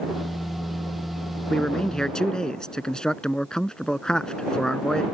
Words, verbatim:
We remained here two days to construct a more comfortable craft for our voyage.